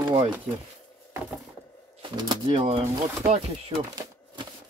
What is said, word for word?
Давайте сделаем вот так еще.